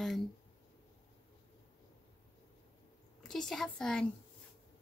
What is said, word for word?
And just to have fun.